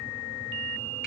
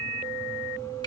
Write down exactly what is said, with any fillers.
(no speech)